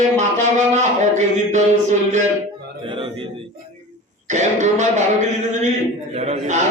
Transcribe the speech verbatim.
মাথা বানা ছ কেজির দরে চলছেন কেন তোমার বারো কেজি